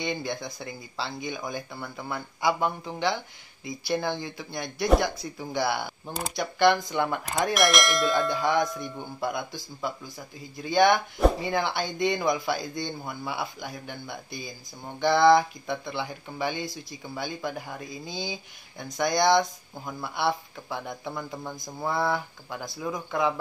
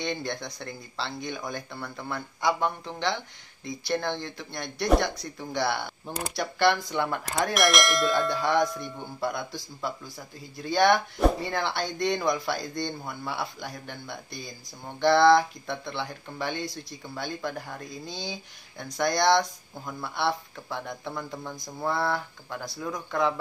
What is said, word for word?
biasa sering dipanggil oleh teman-teman Abang Tunggal di channel YouTube-nya Jejak Si Tunggal. Mengucapkan selamat Hari Raya Idul Adha seribu empat ratus empat puluh satu Hijriah. Minal aidin wal faizin, mohon maaf lahir dan batin. Semoga kita terlahir kembali, suci kembali pada hari ini. Dan saya mohon maaf kepada teman-teman semua, kepada seluruh kerabat